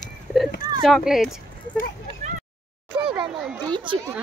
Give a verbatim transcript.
Chocolate.